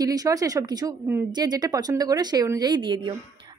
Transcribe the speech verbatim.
Chilli sauce এসব কিছু যে যেটা পছন্দ করে সেই অনুযায়ী দিয়ে দিও।